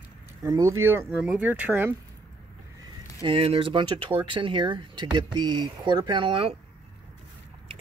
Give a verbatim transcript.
remove your remove your trim, and there's a bunch of Torx in here to get the quarter panel out.